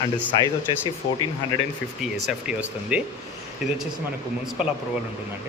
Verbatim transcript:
And size వచ్చేసి fourteen hundred and fifty SFT వస్తుంది. ఇది వచ్చేసి మనకు మున్సిపల్ అప్రూవల్ ఉంటుందండి.